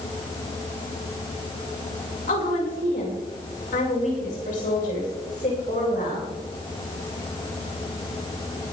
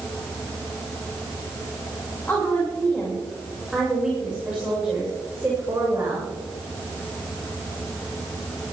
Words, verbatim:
I'll go and see him. I have a weakness for soldiers, sick or well.